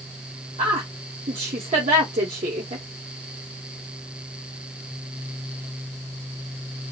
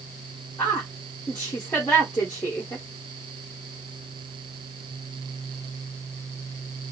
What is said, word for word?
Ah, she said that, did she?